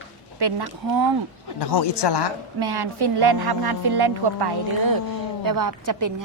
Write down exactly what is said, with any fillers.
เป็นนักห้องนักห้องอิสระแมนฟินแลนด์ทำงานฟินแลนด์ทั่วไปเด้อแต่ว่าจะเป็น